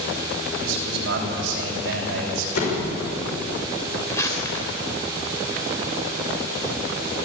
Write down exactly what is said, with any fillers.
This was not the same man I had seen before.